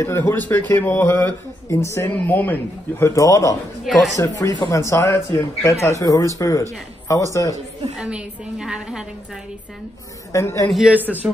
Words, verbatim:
The Holy Spirit came over her in same moment. Her daughter yeah. got set free from anxiety and baptized yes. with the Holy Spirit. Yes. How was that? Amazing. I haven't had anxiety since. And and here is the